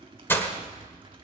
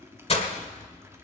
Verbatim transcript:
(no speech)